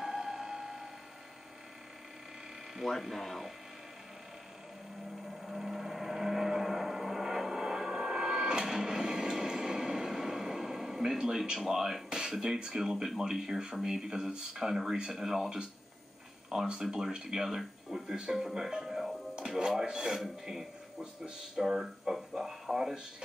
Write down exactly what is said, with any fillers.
What now? Mid-late July. The dates get a little bit muddy here for me because it's kind of recent and it all just honestly blurs together. Would this information help? July seventeenth was the start of the hottest